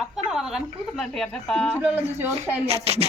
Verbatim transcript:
అప్పన వాళ్ళని కూతున్నట్టు అట్ట చూసి ఎవరు స్టైల్ చేస్తున్నా